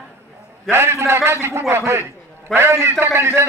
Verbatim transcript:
Yaani tuna kazi kubwa kweli. Kwa hiyo nilitaka nitende